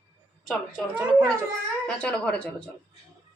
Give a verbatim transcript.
চলো চলো চলো ঘরে চলো, হ্যাঁ চলো ঘরে চলো চলো।